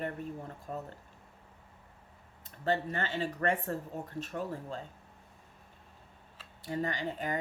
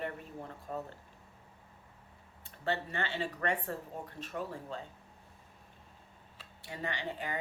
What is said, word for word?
whatever you want to call it. But not in an aggressive or controlling way. And not in an arrogant